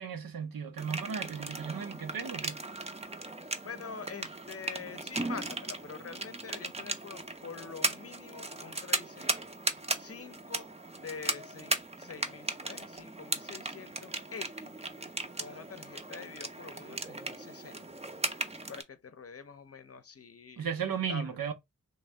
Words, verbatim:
en ese sentido. Te mando las especificaciones que tengo. Bueno, este, sí, mándamela, pero realmente deberías tener por, por lo mínimo un Ryzen cinco de seis mil seiscientos X con una tarjeta de video por lo menos de seis mil sesenta para que te ruede más o menos así. O sea, eso es lo mínimo, que